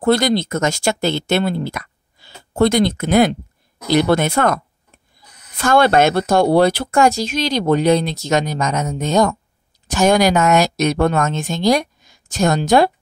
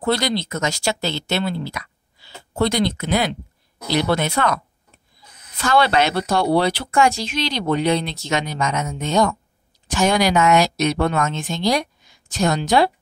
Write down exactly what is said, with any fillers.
골든위크가 시작되기 때문입니다. 골든위크는 일본에서 사월 말부터 오월 초까지 휴일이 몰려있는 기간을 말하는데요. 자연의 날, 일본 왕의 생일, 제헌절,